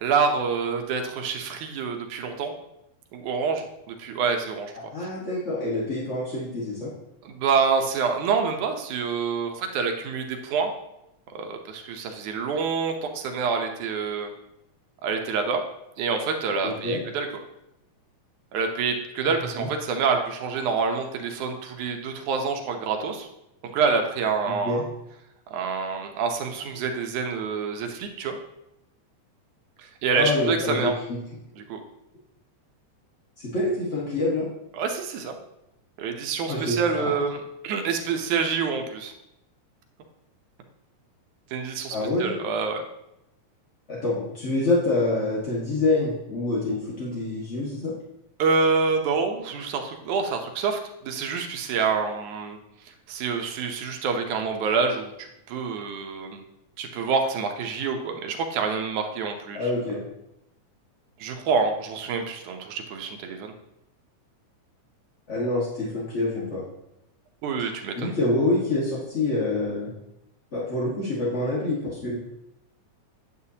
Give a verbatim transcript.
l'art, heu, d'être chez Free, heu, depuis longtemps ou Orange depuis ouais, c'est Orange, je crois. Ah d'accord et de payer par mensualité, c'est ça? Bah, c'est un non, même pas, c'est, heu, en fait, elle a cumulé des points, heu, parce que ça faisait longtemps que sa mère, elle était, heu, elle était là-bas et en fait, elle a payé que OK. dalle, quoi. Elle a payé que dalle parce qu'en fait, sa mère, elle peut changer normalement de téléphone tous les deux trois ans, je crois, gratos. Donc là, elle a pris un OK. un un Samsung Z Zen, heu, Z Flip, tu vois? Et elle a Ah échangé le avec sa fameux mère, flip. du coup. C'est pas les téléphones pliables, là? Ouais, si, c'est ça. Édition Ah c'est spéciale, ah! heu et spéciale J O en plus. C'est une édition Ah spéciale, ouais? ouais, ouais. Attends, tu veux dire tu as tu as le design où, heu, tu as une photo des J O, c'est ça? Heu, non, c'est juste un truc non, c'est un truc soft, mais c'est juste que c'est un, mmh, c'est, heu, c'est c'est juste avec un emballage où tu peux, heu, tu peux voir que c'est marqué J O, quoi, mais je crois qu'il y a rien de marqué en plus, Ah heu, OK. je crois, hein, je m'en souviens plus, ça fait longtemps que je l'ai pas vu sur mon téléphone. Ah non, ces téléphones pliables, j'aime pas. Oui, oui, tu m'étonnes. Limite, il y a Huawei qui a sorti, heu, bah, pour le coup, je sais pas comment l'appeler parce que